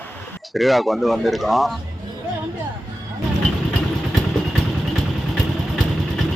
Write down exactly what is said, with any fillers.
திருவிழாவுக்கு வந்து வந்திருக்கோம்.